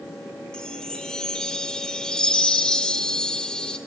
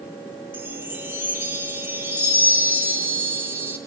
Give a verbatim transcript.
(no speech)